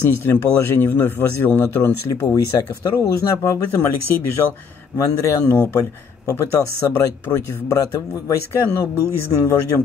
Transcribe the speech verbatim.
в снизительном положении вновь возвел на трон слепого Исаака второго, узнав об этом, Алексей бежал в Андрианополь. Попытался собрать против брата войска, но был изгнан вождем